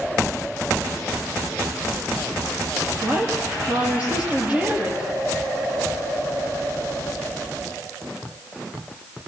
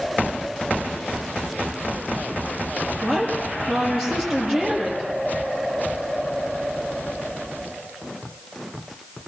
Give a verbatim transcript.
What? Well, your sister Janet.